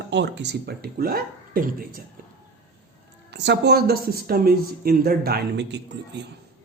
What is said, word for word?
और किसी particular temperature पे। Suppose the system is in the dynamic equilibrium,